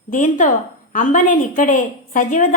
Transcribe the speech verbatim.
దీంతో అంబ నేను ఇక్కడే సజీవ